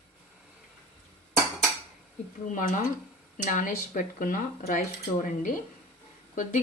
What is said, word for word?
ఇప్పుడు మనం నానేసి పెట్టుకున్న రైస్ ఫ్లోర్ అండి. కొద్దిగా